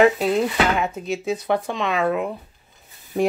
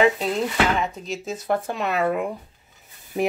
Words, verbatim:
I have to get this for tomorrow. Me